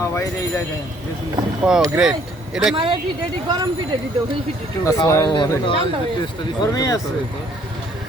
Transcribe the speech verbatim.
বাইরে এই যায় দেখেন ও গ্রেট এটা আমারে ফিট এডি গরম ফিট এডি দাও এই ফিট একটু গরমই আছে